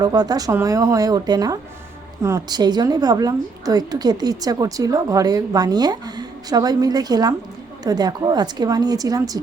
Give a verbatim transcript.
বড় কথা সময়ও হয়ে ওঠে না, সেই জন্যই ভাবলাম তো একটু খেতে ইচ্ছা করছিল, ঘরে বানিয়ে সবাই মিলে খেলাম। তো দেখো আজকে বানিয়েছিলাম চিকেন